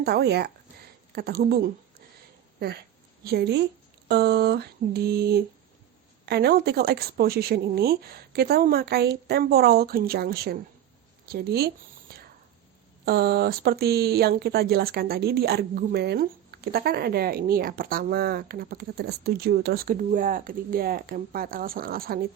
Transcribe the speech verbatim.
tahu ya kata hubung. Nah, jadi uh, di analytical exposition ini kita memakai temporal conjunction. Jadi uh, seperti yang kita jelaskan tadi di argumen, kita kan ada ini ya, pertama kenapa kita tidak setuju, terus kedua, ketiga, keempat, alasan-alasan itu